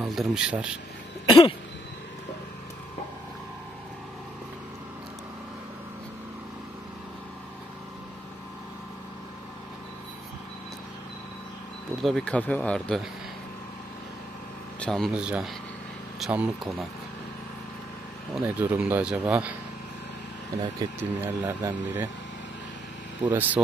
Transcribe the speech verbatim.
Kaldırmışlar. Burada bir kafe vardı. Çamlıca, Çamlı Konak. O ne durumda acaba? Merak ettiğim yerlerden biri. Burası